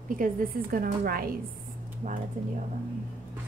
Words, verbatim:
because this is gonna rise while it's in the oven.